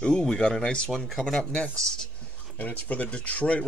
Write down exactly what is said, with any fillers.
Ooh, we got a nice one coming up next, and it's for the Detroit